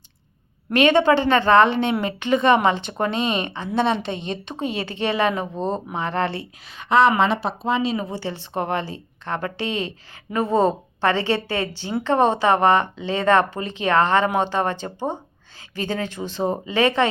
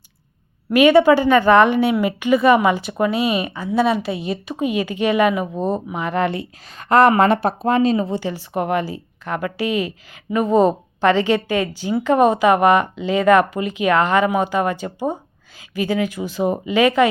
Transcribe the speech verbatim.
మీద పడిన రాళ్ళని మెట్లుగా మలుచుకొని అందనంత ఎత్తుకు ఎదిగేలా నువ్వు మారాలి. ఆ మన పక్వాన్ని నువ్వు తెలుసుకోవాలి. కాబట్టి నువ్వు పరిగెత్తే జింకవవుతావా లేదా పులికి ఆహారం అవుతావా చెప్పు? విధిని చూసో లేక